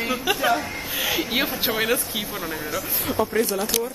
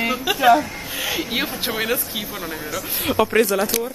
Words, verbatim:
Io faccio meno schifo, non è vero? Ho preso la torta.